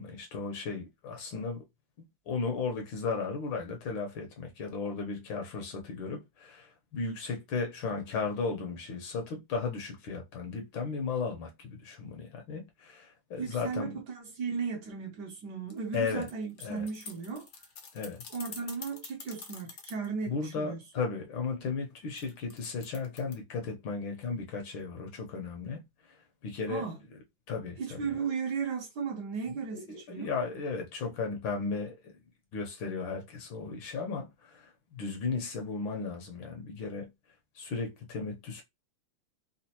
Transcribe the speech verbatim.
İşte o şey aslında onu oradaki zararı burayla telafi etmek ya da orada bir kar fırsatı görüp bir yüksekte şu an kârda olduğum bir şeyi satıp daha düşük fiyattan dipten bir mal almak gibi düşün bunu yani. Yükselme zaten potansiyeline yatırım yapıyorsun onu. Öbürü evet, zaten yükselmiş evet. oluyor. Evet. Oradan onu çekiyorsun artık. Kârını etmiş Burada oluyorsun. Tabii ama temettü şirketi seçerken dikkat etmen gereken birkaç şey var. O çok önemli. Bir kere Aa, tabii. Hiç tabii. böyle bir uyarıya rastlamadım. Neye göre seçiliyor? Ya evet çok hani pembe gösteriyor herkese o işi ama düzgün hisse bulman lazım yani. Bir kere sürekli temettü